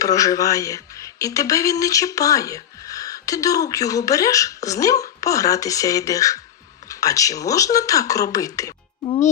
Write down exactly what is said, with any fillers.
проживає, і тебе він не чіпає. Ти до рук його береш, з ним погратися йдеш. А чи можна так робити? Ні.